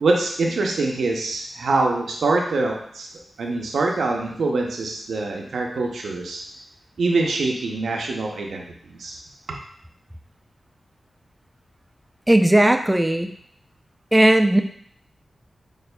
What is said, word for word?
What's interesting is how storytelling, I mean, storytelling influences the entire cultures, even shaping national identities. Exactly. And